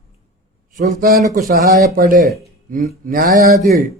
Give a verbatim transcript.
సుల్తానుకు సహాయపడే న్యాయాధి